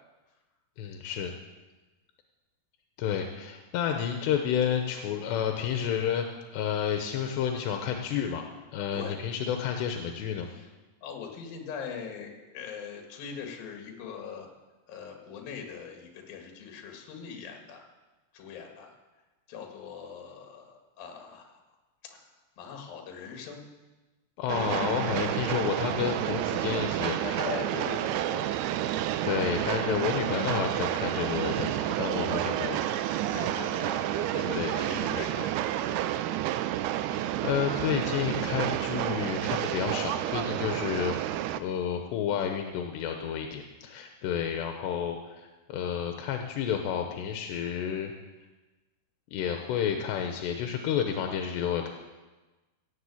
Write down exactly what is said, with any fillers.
嗯，是。对，那您这边除了呃平时呃，因为说你喜欢看剧嘛，呃，你对，平时都看些什么剧呢？啊，我最近在呃追的是一个呃国内的一个电视剧，是孙俪演的，主演的，叫做呃蛮好的人生。哦，我好像听说过，他跟王子健一起演的。哎，对对对，对，他的《文女传》好像在在这个在网上看过。对，呃，最近看剧看的比较少，最近就是呃户外运动比较多一点。对，然后呃看剧的话，我平时也会看一些，就是各个地方电视剧都会看。